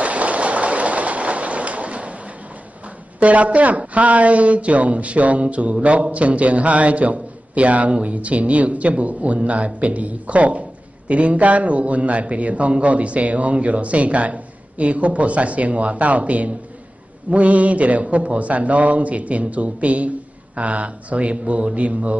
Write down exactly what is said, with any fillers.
第六點，海眾相自樂，清淨海眾並為親友，即無恩愛別離苦。佇人間有恩愛別離痛苦，佇西方極樂世界，以佛菩薩生活鬥陣，每一個佛菩薩攏是真慈悲啊，所以無任何